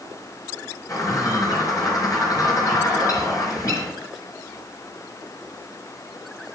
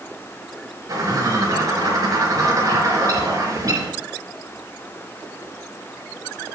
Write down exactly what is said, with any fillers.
(no speech)